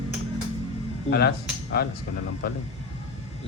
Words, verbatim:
Alas? Alas ka na lang pala.